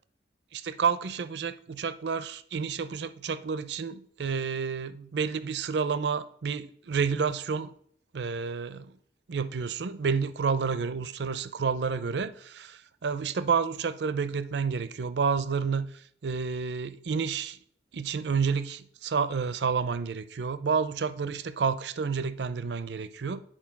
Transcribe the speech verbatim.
İşte kalkış yapacak uçaklar, iniş yapacak uçaklar için e, belli bir sıralama, bir regülasyon e, yapıyorsun. Belli kurallara göre, uluslararası kurallara göre. E, işte bazı uçakları bekletmen gerekiyor. Bazılarını e, iniş için öncelik sa- e, sağlaman gerekiyor. Bazı uçakları işte kalkışta önceliklendirmen gerekiyor.